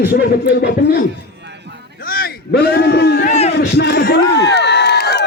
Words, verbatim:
Sudah betul bapaknya. Balai Menteri Bersama